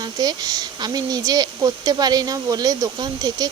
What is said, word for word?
বানাতে আমি নিজে করতে পারি না বলে দোকান থেকে